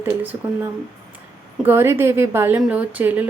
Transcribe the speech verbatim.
తెలుసుకుందాం. గౌరీదేవి బాల్యంలో చేలులో